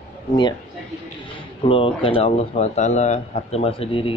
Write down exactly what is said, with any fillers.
Ini ya, kalau karena Allah subhanahu wa taala harta masa diri